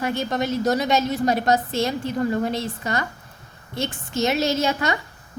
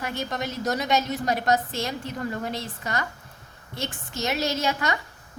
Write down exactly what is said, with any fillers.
आगे पावर दोनों वैल्यूज़ हमारे पास सेम थी तो हम लोगों ने इसका एक स्क्वायर ले लिया था।